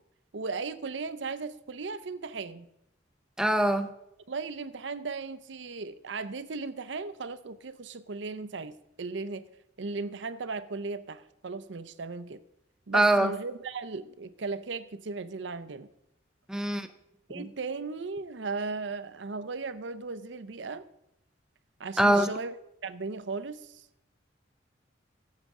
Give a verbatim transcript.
واي كليه انت عايزه تدخليها في امتحان. اه. والله الامتحان ده انت عديتي الامتحان خلاص اوكي، خشي الكليه اللي انت عايزه، اللي الامتحان تبع الكليه بتاعها، خلاص ماشي تمام كده. بس اه. غير بقى ال- الكلاكيع الكتيره دي اللي عندنا. امم. ايه تاني؟ ه- هغير برضو وزير البيئه، عشان اه. الشوارع مش عجباني خالص.